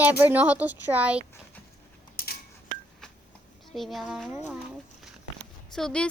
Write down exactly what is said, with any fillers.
Never know how to strike. Just leave me alone. So this